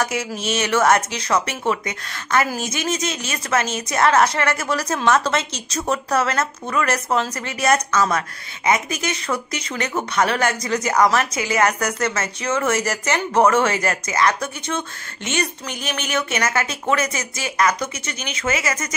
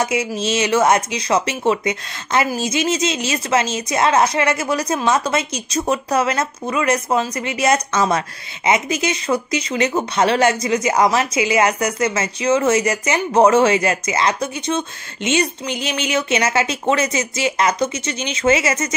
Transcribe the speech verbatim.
কে নিয়ে এলো আজকে শপিং করতে আর নিজে নিজে লিস্ট বানিয়েছে আর আসার আগে বলেছে মা তোমায় কিচ্ছু করতে হবে না, পুরো রেসপন্সিবিলিটি আজ আমার। একদিকে সত্যি শুনে খুব ভালো লাগছিল যে আমার ছেলে আস্তে আস্তে ম্যাচিওর হয়ে যাচ্ছে, বড় হয়ে যাচ্ছে। এত কিছু লিস্ট মিলিয়ে মিলিয়েও কেনাকাটি করেছে যে এত কিছু জিনিস হয়ে গেছে যে